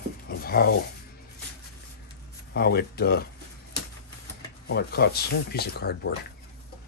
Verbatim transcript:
of how how it uh, how it cuts. A piece of cardboard.